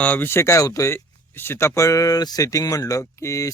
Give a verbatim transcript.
विषय काय होतोय, सीताफळ सेटिंग म्हणलं की